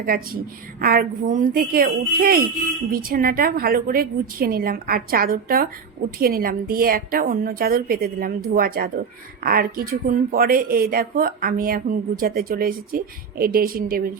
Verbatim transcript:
কাছাকাছি। আর ঘুম থেকে উঠেই বিছানাটা ভালো করে গুছিয়ে নিলাম আর চাদরটা উঠিয়ে নিলাম, দিয়ে একটা অন্য চাদর পেতে দিলাম, ধোয়া চাদর। আর কিছুক্ষণ পরে এই দেখো আমি এখন গুছাতে চলে এসেছি এই ড্রেসিং টেবিলটা।